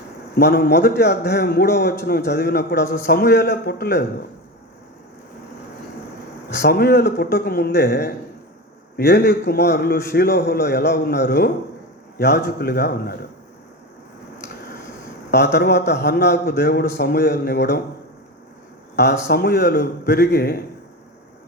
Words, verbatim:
మనం మొదటి అధ్యాయం మూడవ వచనం చదివినప్పుడు అసలు సమూయేలే పుట్టలేదు. సమూయేలు పుట్టక ముందే ఏలీ కుమారులు షీలోహులో ఎలా ఉన్నారు? యాజకులుగా ఉన్నారు. ఆ తర్వాత హన్నాకు దేవుడు సమూయేలుని ఇవ్వడం, ఆ సమూయేలు పెరిగి